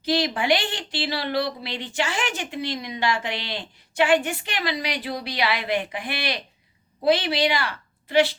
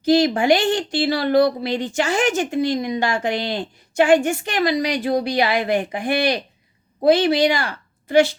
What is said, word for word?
कि भले ही तीनों लोग मेरी चाहे जितनी निंदा करें, चाहे जिसके मन में जो भी आए वह कहे, कोई मेरा तृष्ट